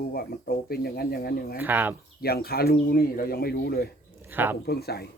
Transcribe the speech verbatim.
ดูว่ามันโตเป็นอย่างนั้นอย่างนั้นอย่างนั้นครับอย่างคารูนี่เรายังไม่รู้เลยครับผมเพิ่งใส่